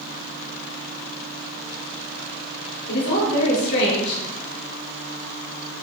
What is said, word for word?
It is all very strange.